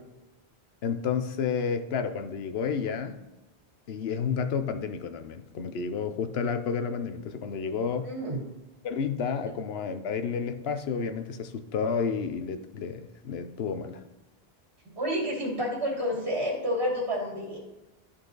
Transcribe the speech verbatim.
Entonces, claro, cuando llegó ella, y es un gato pandémico también, como que llegó justo a la época de la pandemia. Entonces, cuando llegó Mm, perrita, a como a invadirle el espacio, obviamente se asustó y le, le, le tuvo mala. Oye, qué simpático el concepto, gato pandí.